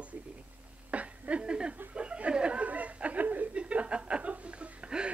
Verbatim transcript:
C D.